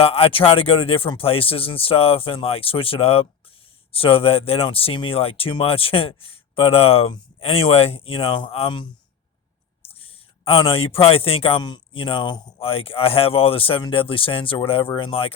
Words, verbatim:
I try to go to different places and stuff and like switch it up so that they don't see me like too much. But um, anyway, you know, I'm, I don't know, you probably think I'm, you know, like I have all the seven deadly sins or whatever, and like